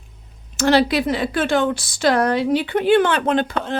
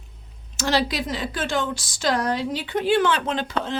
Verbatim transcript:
and I've given it a good old stir. And you, can, you might want to put